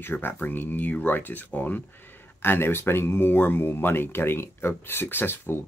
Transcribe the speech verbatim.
about bringing new writers on, and they were spending more and more money getting a successful